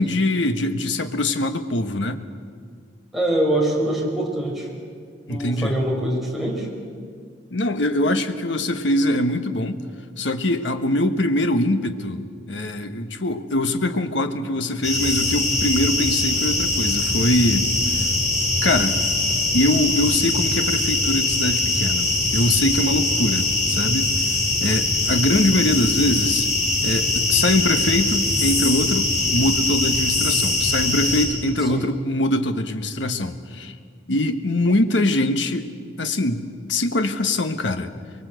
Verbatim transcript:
de, de, de se aproximar do povo, né? É, eu acho, acho importante. Não faria Entendi. uma coisa diferente? Não, eu, eu acho que o que você fez é, é muito bom. Só que a- o meu primeiro ímpeto é, tipo, eu super concordo com o que você fez, mas o que eu primeiro pensei foi outra coisa. Foi, cara, eu, eu sei como que é prefeitura de cidade pequena. Eu sei que é uma loucura, sabe? É, a grande maioria das vezes, é, sai um prefeito, entra outro, muda toda a administração. Sai um prefeito, entra outro, Sim. muda toda a administração. E muita gente, assim, sem qualificação, cara.